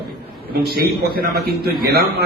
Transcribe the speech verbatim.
এবং সেই পথে আমরা কিন্তু গেলাম।